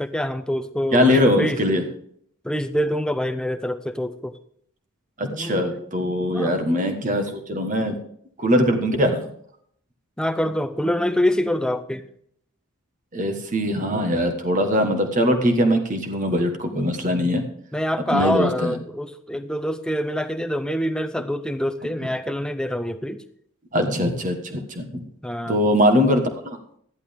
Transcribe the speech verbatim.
तो क्या, हम तो उसको क्या ले रहे हो उसके फ्रिज लिए? फ्रिज दे दूंगा भाई मेरे तरफ से तो उसको। अच्छा, तो यार मैं क्या सोच रहा हूँ, मैं कूलर कर दूं क्या? हाँ कर दो, कूलर नहीं तो एसी कर दो आपके। एसी, हाँ यार थोड़ा सा मतलब, चलो ठीक है, मैं खींच लूंगा बजट को, कोई मसला नहीं है। नहीं आपका अपना ही और दोस्त है। उस एक दो दोस्त के मिला के दे दो, मैं भी, मेरे साथ दो तीन दोस्त है, मैं अकेला नहीं दे रहा हूँ ये फ्रिज। अच्छा अच्छा अच्छा अच्छा। तो हाँ। मालूम करता हूँ ना।